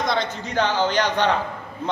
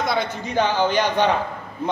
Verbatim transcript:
zara tidida aw ya zara